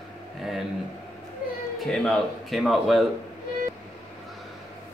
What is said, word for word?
Um, came out came out well.